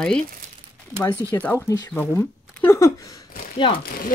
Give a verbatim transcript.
Weiß ich jetzt auch nicht, warum. Ja.